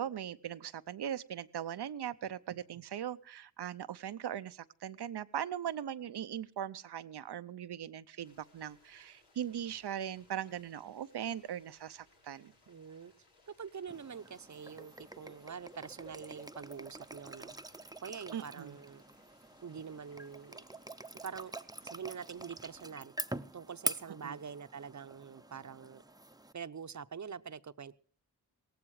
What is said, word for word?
may pinag-usapan kayo ta's pinagtawanan niya pero pagdating sa'yo, ah, na-offend ka or nasaktan ka na, paano mo naman yun i-inform sa kanya or magbibigay ng feedback ng hindi siya rin parang gano'n na-o-offend or nasasaktan? Hmm, kapag gano'n naman kasi yung tipong kunwari personal na yung pag-uusap niyo 'no, o kaya yung parang Mm. hindi naman yung parang sabihin na nating hindi personal, tungkol sa isang Mm. bagay na talagang parang pinag-uusapan niyo lang, pinagkukuwen